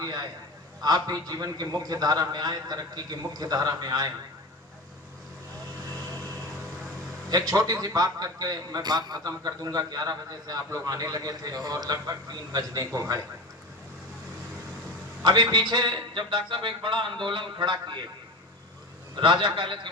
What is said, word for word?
आए, आप ही जीवन की मुख्य धारा में आए, तरक्की की मुख्य धारा में आए। एक छोटी सी बात करके मैं बात खत्म कर दूंगा। ग्यारह बजे से आप लोग आने लगे थे और लगभग तीन बजने को है। अभी पीछे जब डॉक्टर साहब एक बड़ा आंदोलन खड़ा किए, राजा कॉलेज